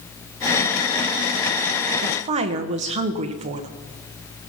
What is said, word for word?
The fire was hungry for them.